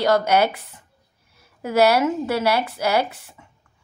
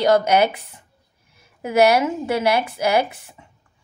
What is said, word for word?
of x, then the next x,